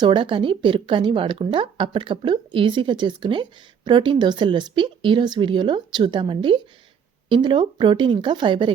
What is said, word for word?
Soda కానీ పెరుగు కానీ వాడకుండా అప్పటికప్పుడు ఈజీగా చేసుకునే ప్రోటీన్ దోశల రెసిపీ ఈరోజు వీడియోలో చూద్దామండి. ఇందులో ప్రోటీన్ ఇంకా ఫైబర్